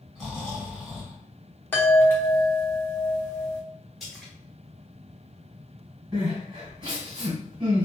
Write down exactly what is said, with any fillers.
(no speech)